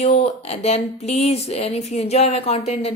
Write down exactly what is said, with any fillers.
you, and then please, and if you enjoy my content, then